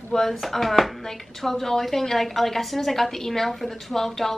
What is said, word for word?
was um like a twelve dollar thing, and like like as soon as I got the email for the twelve dollar